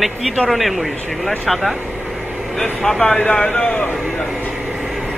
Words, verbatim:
কি ধরনের মহিষ এগুলা? সাদা সাদা